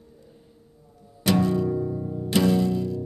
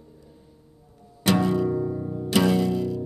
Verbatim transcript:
(no speech)